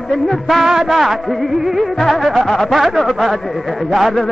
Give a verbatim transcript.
दिन सारा यार